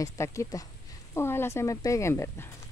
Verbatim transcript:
Estaquita. Ojalá se me peguen, ¿verdad?